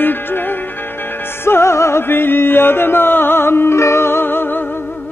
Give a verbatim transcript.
Saviglia de mamma